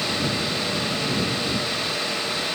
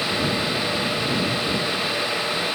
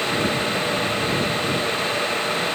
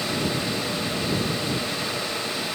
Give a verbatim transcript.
(no speech)